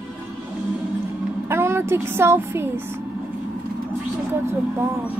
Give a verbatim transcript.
I don't want to take selfies. I go to the bomb.